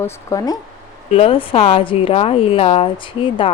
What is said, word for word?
పోసుకొని లో సాజీరా ఇలాచి దా